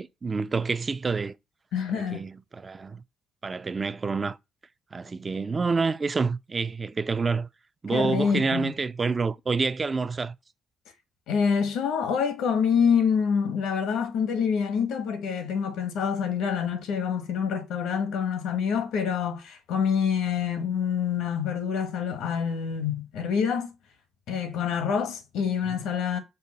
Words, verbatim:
un toquecito de para que para para terminar con una así que no, no, eso es espectacular. Qué Vos vos rico. generalmente, por ejemplo, hoy día, ¿qué almorzaste? Eh, yo hoy comí, mm, la verdad, bastante livianito porque tengo pensado salir a la noche, vamos a ir a un restaurante con unos amigos, pero comí eh, unas verduras al, al- hervidas eh, con arroz y una ensalada